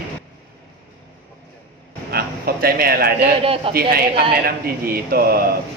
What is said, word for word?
อ่ะขอบใจแม่หลายเด้อที่ให้คำแนะนำดีๆต่อ